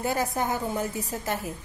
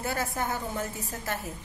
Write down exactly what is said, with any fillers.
सुंदर असा हा रुमाल दिसत आहे.